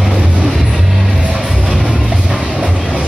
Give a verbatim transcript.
(no speech)